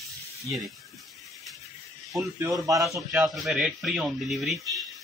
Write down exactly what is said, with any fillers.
ये देखिए full pure बारह सौ पचास रुपये रेट, फ्री होम डिलीवरी।